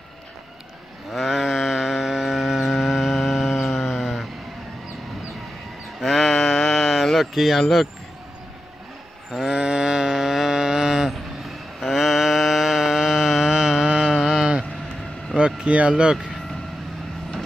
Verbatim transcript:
Ah, ah, look, Keon, look. Ah, ah, look, Keon, look.